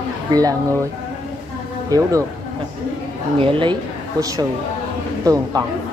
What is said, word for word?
là người hiểu được nghĩa lý của sự tường tận